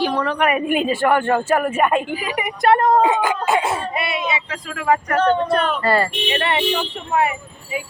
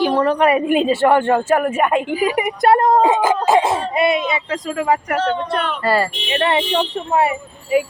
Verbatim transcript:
কি মনে করে দিলে চল চল চলো যাই চলো। এই একটা ছোট বাচ্চা আছে বুঝছো, হ্যাঁ, এরা সব সময় এই